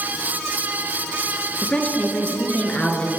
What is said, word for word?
The French papers soon came out with